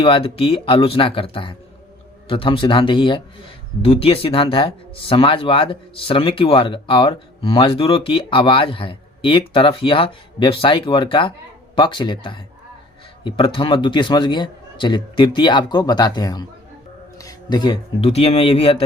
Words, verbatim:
वाद की आलोचना करता है। प्रथम सिद्धांत यही है। द्वितीय सिद्धांत है समाजवाद श्रमिक वर्ग और मजदूरों की आवाज़ है, एक तरफ यह व्यवसायिक वर्ग का पक्ष लेता है। ये प्रथम और द्वितीय समझ गए। चलिए तृतीय आपको बताते हैं हम। देखिए द्वितीय में ये भी है